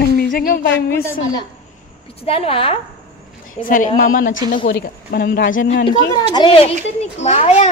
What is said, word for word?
నిజంగా భయమేస్తుంది. పిచ్చిదానువా? సరే మామ, నా చిన్న కోరిక, మనం రాజన్ గారికి